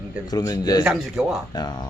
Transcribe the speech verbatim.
그러면 이제 이, 삼 주 교화. 아.